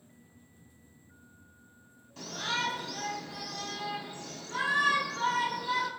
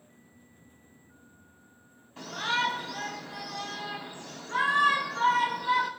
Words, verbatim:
(no speech)